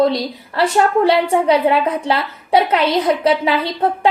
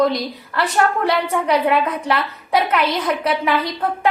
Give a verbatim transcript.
अशा फुलांचा गजरा घातला तर काही हरकत नाही, फक्त